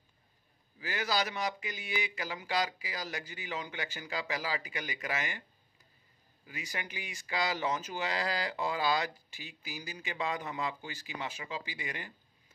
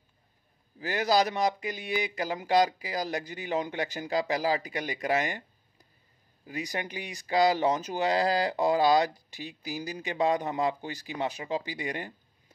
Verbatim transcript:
Viewers, आज हम आपके लिए कलमकार के लग्जरी लॉन कलेक्शन का पहला आर्टिकल लेकर आए हैं। रिसेंटली इसका लॉन्च हुआ है और आज ठीक तीन दिन के बाद हम आपको इसकी मास्टर कॉपी दे रहे हैं।